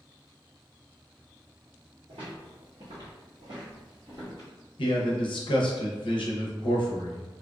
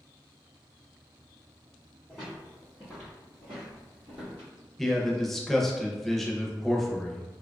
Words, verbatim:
He had a disgusted vision of Porphyry,